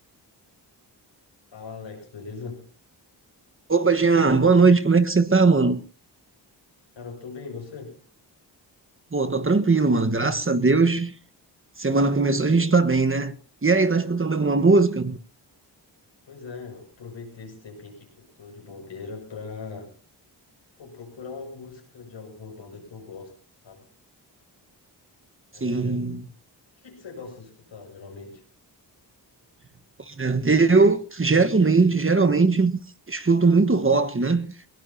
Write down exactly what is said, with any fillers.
Fala, Alex, beleza? Opa, Jean, boa noite, como é que você tá, mano? Cara, eu tô bem, e você? Pô, tô tranquilo, mano, graças a Deus. Semana começou, a gente tá bem, né? E aí, tá escutando alguma música? Pois é, eu aproveitei esse tempinho aqui que eu tô de bobeira pra pô, procurar uma música de alguma banda que eu gosto, sabe? É, Sim. o que que você gosta de escutar, geralmente? Olha, eu geralmente, geralmente escuto muito rock, né?